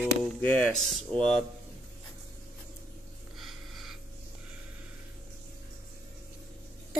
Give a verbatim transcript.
So guess what